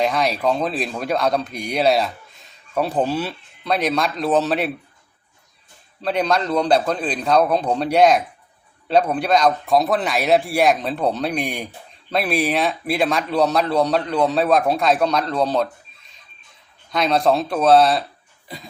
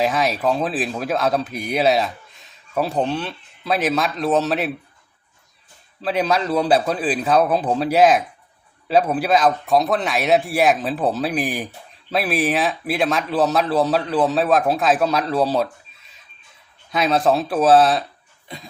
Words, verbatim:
ไปให้ของคนอื่นผมจะเอาทำผีอะไรล่ะของผมไม่ได้มัดรวมไม่ได้ไม่ได้มัดรวมแบบคนอื่นเขาของผมมันแยกแล้วผมจะไปเอาของคนไหนแล้วที่แยกเหมือนผมไม่มีไม่มีฮะมีแต่มัดรวมมัดรวมมัดรวมไม่ว่าของใครก็มัดรวมหมดให้มาสองตัว